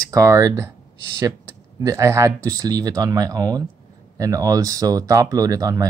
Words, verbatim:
card shipped. I had to sleeve it on my own and also top load it on my